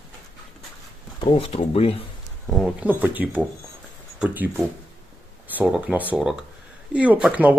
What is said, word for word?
профтруби. От, ну, по типу, по типу сорок на сорок. І отак на